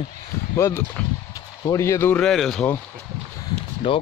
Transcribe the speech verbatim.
वो थोड़ी दूर रह रहे सो